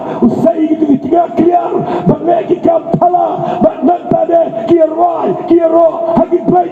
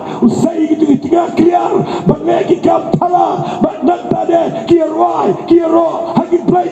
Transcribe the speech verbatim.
Usay gitu tinggal clear, bangay kikam tala, bat nantade, kierwai, kiero, hagit play.